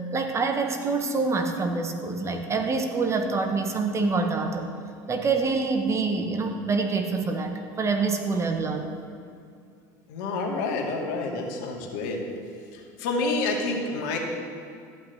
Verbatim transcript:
Like I have explored so much from the schools. Like every school have taught me something or the other. Like I really be, you know, very grateful for that. For every school I've learned. No, all right, all right. That sounds great. For me, I think my